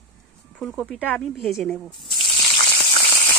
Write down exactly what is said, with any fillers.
ফুলকপিটা আমি ভেজে নেব।